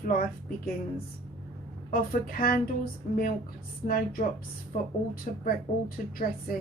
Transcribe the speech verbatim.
life begins. Offer candles, milk, snowdrops for altar, altar dressing.